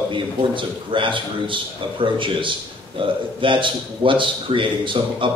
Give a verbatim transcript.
The importance of grassroots approaches. Uh, that's what's creating some up